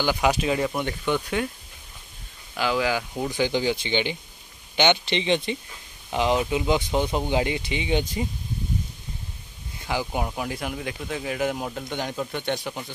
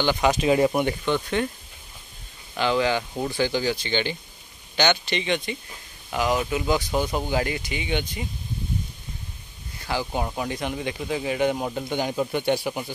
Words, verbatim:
fast गाड़ी आप देखिपे आ hood सहित भी अच्छी गाड़ी टायर ठीक अच्छी आ टूल बॉक्स सब गाड़ी ठीक अच्छी आ कौन कंडीशन भी देखिए तो मॉडल तो जानी पड़ता चार सौ